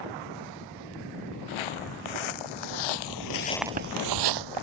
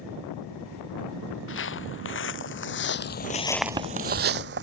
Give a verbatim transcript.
(no speech)